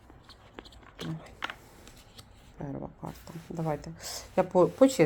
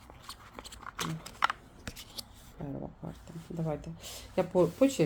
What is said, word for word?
Перша карта. Давайте. Я по, по черзі.